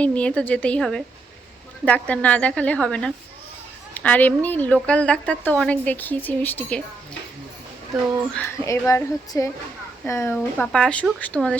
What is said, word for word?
নিয়ে তো যেতেই হবে, ডাক্তার না দেখালে হবে না। আর এমনি লোকাল ডাক্তার তো অনেক দেখিয়েছি মিষ্টিকে। তো এবার হচ্ছে ওর পাপা আসুক, তোমাদের